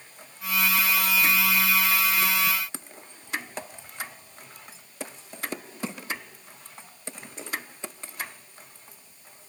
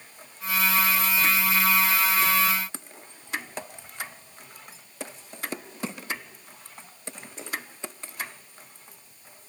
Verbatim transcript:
(no speech)